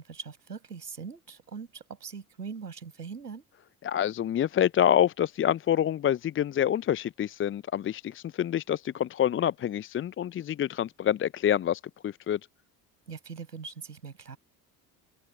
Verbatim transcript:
Landwirtschaft wirklich sind und ob sie Greenwashing verhindern? Ja, also mir fällt da auf, dass die Anforderungen bei Siegeln sehr unterschiedlich sind. Am wichtigsten finde ich, dass die Kontrollen unabhängig sind und die Siegel transparent erklären, was geprüft wird. Ja, viele wünschen sich mehr Klarheit.